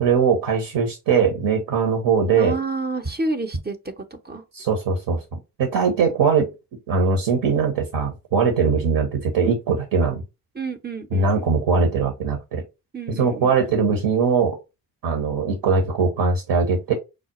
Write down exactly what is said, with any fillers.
それを回収して、メーカーの方で、ああ、修理してってことか。そうそうそうそう。で、大抵壊れ、あの、新品なんてさ、壊れてる部品なんて絶対いっこだけなの。うんうんうん、何個も壊れてるわけなくて。でその壊れてる部品を、あの、いっこだけ交換してあげて、